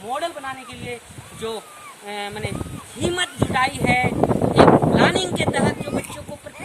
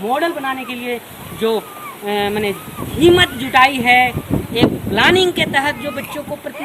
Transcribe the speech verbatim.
model बनाने के लिए जो मैंने हिम्मत जुटाई है, एक प्लानिंग के तहत जो बच्चों को